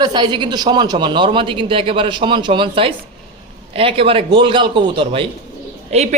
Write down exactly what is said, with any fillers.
সাইজে কিন্তু সমান সমান, নরমাদি কিন্তু একেবারে সমান সমান সাইজ, একেবারে গোলগাল কবুতর ভাই। এই